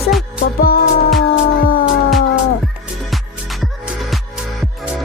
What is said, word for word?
Bye bye.